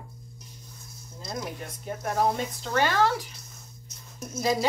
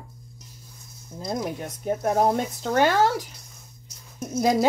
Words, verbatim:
And then we just get that all mixed around. And then